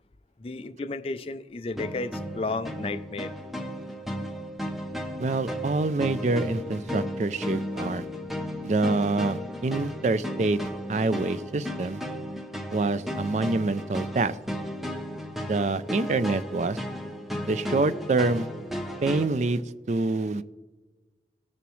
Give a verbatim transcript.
The implementation is a decades long nightmare. Well, all major infrastructure shifts are the interstate highway system was a monumental task. The internet was. The short term pain leads to